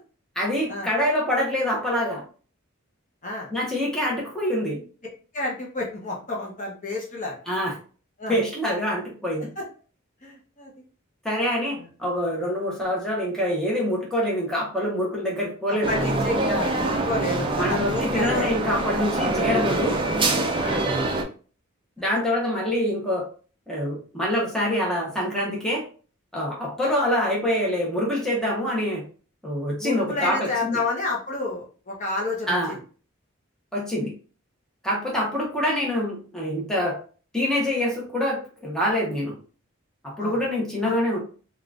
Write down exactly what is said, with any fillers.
అది ఆ! కడాయిలో పడట్లేదు అప్పలాగా. ఆ! నా చెయ్యికి అంటుకుపోయింది. చెయ్యికే అంటికిపోయింది మొత్తం అంతా పేస్టులాగా. ఆ! ఆ! పేస్ట్‌లాగా అంటుకుపోయింది. అది. సరే అని ఆ! ఒక రెండు మూడు సంవత్సరాలు ఇంకా ఏది ముట్టుకోలేదు. ఇంకా అప్పలు, మురుకుల దగ్గరికి పోలేదు. అప్పటినుంచి ఇంకా ముట్టుకోలేదు. మనం తినడమే ఇంకా అప్పటి నుంచి చేయడము. ఆ! దాని తర్వాత మళ్ళీ ఇంకో ఆహ్, మళ్ళొకసారి అలా సంక్రాంతికే ఆహ్, అప్పలు అలా అయిపోయాయిలే మురుకులు చేద్దాము అని వచ్చింది. ఒక మురుకులైనా థాటొచ్చింది. చేద్దామని అప్పుడు ఒక ఆ! ఆలోచనొచ్చింది. వచ్చింది. కాకపోతే అప్పటికి కూడా నేను ఆహ్, ఇంత టీనేజ్ ఇయర్స్‌కి కూడా రాలేదు నేను. అప్పుడు అవును. కూడా నేను చిన్నగానే